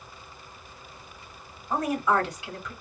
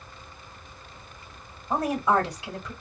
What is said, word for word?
Only an artist can appreciate